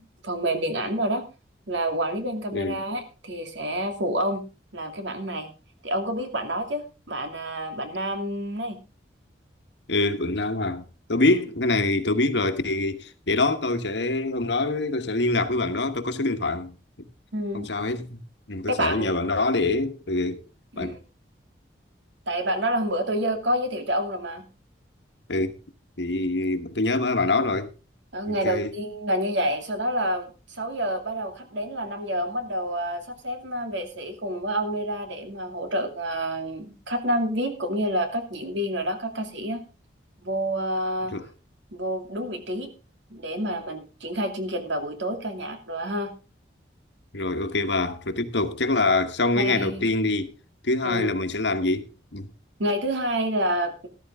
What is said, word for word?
phần mềm điện ảnh rồi đó, là quản lý bên camera Ừ. ấy, thì sẽ phụ ông làm cái mảng này. Thì ông có biết bạn đó chứ, bạn à, bạn nam này. Ừ, Vĩnh Nam à, tôi biết cái này thì tôi biết rồi. Thì để đó tôi sẽ hôm đó tôi sẽ liên lạc với bạn đó, tôi có số điện thoại, không Ừ. sao hết. Ừ, tôi Cái sẽ nhờ bạn bạn đó để ừ, ừ. bạn Tại bạn đó là hôm bữa tôi dơ- có giới thiệu cho ông rồi mà. ừ, thì tôi nhớ với bạn đó rồi. Ở ngày Ok. đầu tiên là như vậy, sau đó là sáu giờ bắt đầu khách đến, là năm giờ ông bắt đầu à, sắp xếp à, vệ sĩ cùng với ông đi ra để mà hỗ trợ à, khách nam vi ai pi cũng như là các diễn viên rồi đó, các ca sĩ á, vô à, Rồi. vô đúng vị trí để mà mình triển khai chương trình vào buổi tối ca nhạc rồi ha. Rồi ok bà, rồi tiếp tục chắc là xong cái ngày đầu Ngày tiên đi, thứ hai là ừ, mình sẽ làm gì? Ừ. ngày thứ hai là